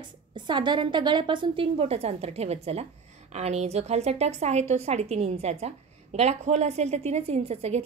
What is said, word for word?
साधारणतः गळ्यापासून तीन बोटाचं अंतर ठेवत चला. आणि जो खालचा टक्स आहे तो साडेतीन इंचाचा, गळा खोल असेल तर तीनच इंचाचा घेतला